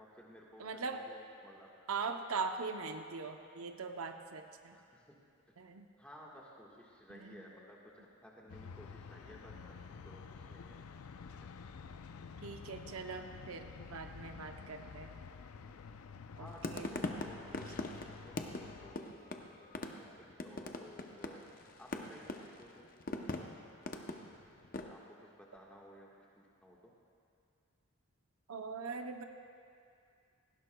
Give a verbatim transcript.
फिर मेरे को तो मतलब मतलब आप काफी मेहनती हो, ये तो बात सच है। है। हाँ, बस कोशिश रही है, मतलब कुछ अच्छा करने की कोशिश रही है, बस तो कुछ नहीं है। ठीक है, चलो फिर बाद में बात करते हैं। हाँ ठीक है, चलो कोई नहीं, ठीक है। तो एक और तो आप बताइए पूछो कुछ, आपको कुछ बताना हो या कुछ पूछना हो तो। और